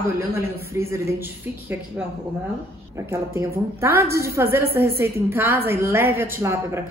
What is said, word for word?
olhando ali no freezer, identifique que aquilo é um cogumelo, para que ela tenha vontade de fazer essa receita em casa e leve a tilápia para casa.